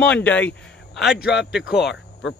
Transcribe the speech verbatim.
Monday, I dropped the car for